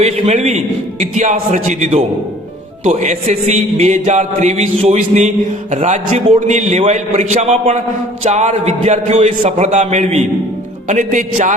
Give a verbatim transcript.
પ્રવેશ મેળવી ઇતિહાસ રચી દીધો. તો એસએસસી બે હજાર ત્રેવીસ ચોવીસ ની રાજ્ય બોર્ડની લેવાયેલ પરીક્ષામાં પણ ચાર વિદ્યાર્થીઓએ સફળતા મેળવી અને તે ચાર